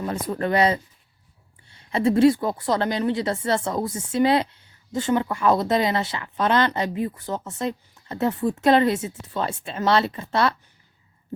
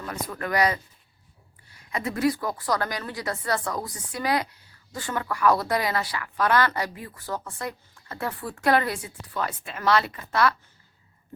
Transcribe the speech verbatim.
mala soo dhawaad hadda bariisku oo ku soo dhameen mujida sidaas oo ugu simee dusha marka waxa ugu dareena shacfaraan abiyo ku soo qasay hadda food color haysatid waa isticmaali kartaa